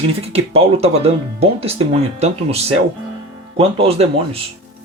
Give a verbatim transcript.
Significa que Paulo estava dando bom testemunho tanto no céu quanto aos demônios.